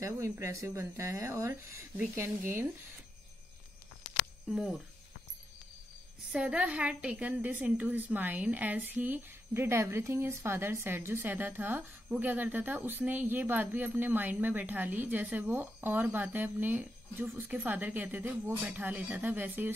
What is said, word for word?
है वो इम्प्रेसिव बनता है और we can gain more. Saida had taken this into his mind as he did everything his father said. जो सैदा था वो क्या करता था, उसने ये बात भी अपने माइंड में बैठा ली, जैसे वो और बातें अपने जो उसके फादर कहते थे वो बैठा लेता था, वैसे ही